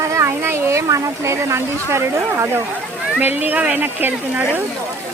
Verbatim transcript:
ఆయన ఏం అనట్లేదు నందీశ్వరుడు. అదో మెల్లిగా వెనక్కి వెళ్తున్నాడు.